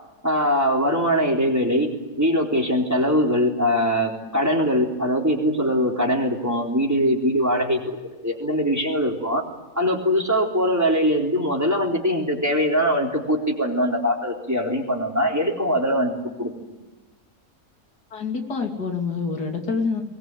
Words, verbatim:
ஆ வருமான இடைவேளை, ரீலொகேஷன் செலவுகள், ஆ கடன்கள், அதாவது எப்படி சொல்றது? ஒரு கடன் இருக்கும். வீடு வீடு வாடகைக்கு குடுக்குறது, இந்த மாரி விஷயங்கள் இருக்கும். அந்த புதுசா போற வேலையிலேருந்து முதல்ல வந்துட்டு இந்த தேவைய தான் நான் வந்துட்டு பூர்த்தி பண்ணணும் அந்த காச வச்சு அப்படின்னு பண்ணோம்னா, எதுக்கு முதல்ல வந்துட்டு குடுக்கணும்? கண்டிப்பா. இப்போ நம்ம ஒரு இடத்துல